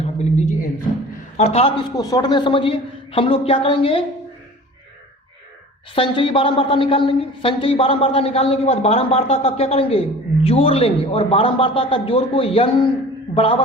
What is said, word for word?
यहाँ पे लिख दीजिए आंसर। अर्थात इसको शॉर्ट में समझिए, हम लोग क्या करेंगे, संचयी बारंबारता निकाल लेंगे। संचयी बारंबारता निकालने के बाद बारंबारता का क्या करेंगे, जोड़ लेंगे, और बारंबारता का जोड़ को n बराबर